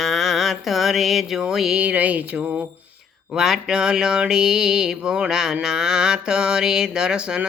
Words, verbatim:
નાથરે જોઈ રહી છું વાટ લડી ભોળાનાથ રે દર્શન